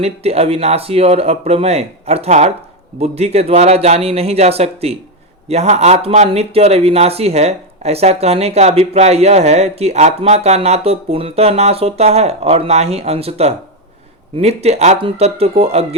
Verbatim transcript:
नित्य, अविनाशी और अप्रमेय अर्थात बुद्धि के द्वारा जानी नहीं जा सकती। यहाँ आत्मा नित्य और अविनाशी है, ऐसा कहने का अभिप्राय यह है कि आत्मा का ना तो पूर्णतः नाश होता है और ना ही अंशतः। नित्य आत्म तत्व को अज्ञान